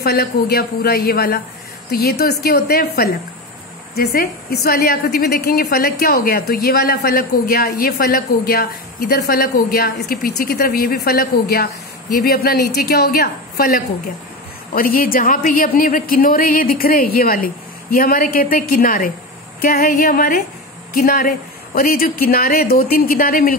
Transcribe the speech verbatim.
फलक हो गया पूरा ये वाला, तो ये तो इसके होते हैं फलक। जैसे इस वाली आकृति में देखेंगे फलक क्या हो गया, तो ये वाला फलक हो गया, ये फलक हो गया, इधर फलक हो गया, इसके पीछे की तरफ ये भी फलक हो गया, ये भी अपना नीचे क्या हो गया, फलक हो गया। और ये जहां पे ये अपनी किनारे ये दिख रहे हैं ये वाले, ये हमारे कहते हैं किनारे। क्या है ये हमारे किनारे। और ये जो किनारे दो तीन किनारे मिल